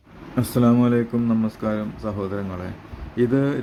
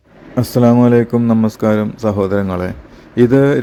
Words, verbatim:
അസ്സലാമു അലൈക്കും, നമസ്കാരം സഹോദരങ്ങളെ. ഇത്